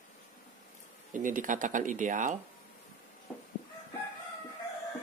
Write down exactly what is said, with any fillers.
Ini dikatakan ideal.